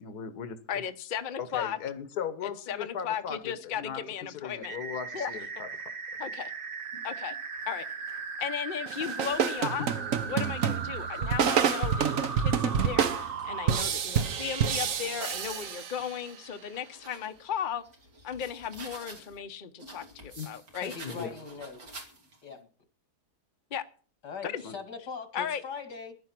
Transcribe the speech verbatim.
You know, we're, we're just. All right, it's seven o'clock. Okay, and so we'll it's seven o'clock. You just got to give me an appointment. We'll watch you at five o'clock. Okay. Okay. All right. And then if you blow me off, what am I going to do? Now I know that you have kids up there, and I know that you have family up there. I know where you're going. So the next time I call, I'm going to have more information to talk to you about, right? Right. Yeah. Yeah. All right. Good. Seven o'clock. All right. It's Friday.